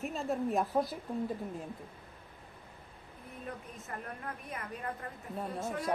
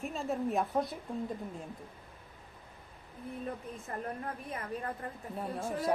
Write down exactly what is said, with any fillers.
cocina dormía José con un dependiente. Y lo que y salón no había, había otra habitación. No, no, solo